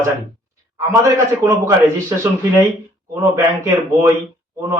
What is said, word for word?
জানি আমাদের কাছে কোনো প্রকার রেজিস্ট্রেশন ফি নেই, কোনো ব্যাংকের বই, কোনো